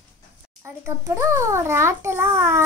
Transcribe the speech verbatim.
அதுக்கப்புறம் ராட்டெல்லாம்